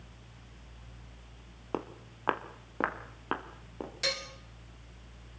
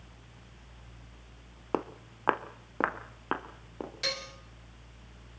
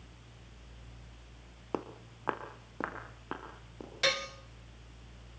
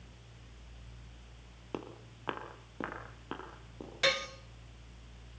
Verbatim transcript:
(no speech)